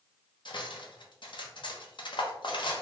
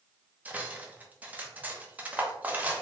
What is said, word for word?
(no speech)